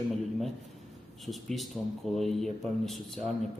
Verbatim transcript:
Ми людьми, суспільством, коли є певні соціальні